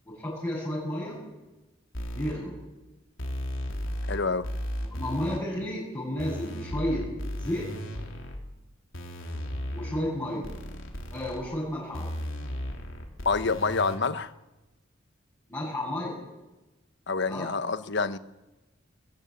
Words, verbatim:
وتحط فيها شويه ميه يغلوا. حلو قوي. لما الميه تغلي تقوم نازل بشويه زيت وشويه ميه آه وشويه ملح. ميه ميه على الملح؟ ملح على ميه. او يعني قصدي يعني